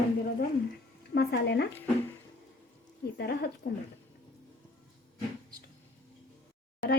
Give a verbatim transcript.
ಬಂದಿರೋದು ಮಸಾಲೆನ ಈ ಥರ ಹಚ್ಕೊಂಡ್ಬಿಟ್ಟು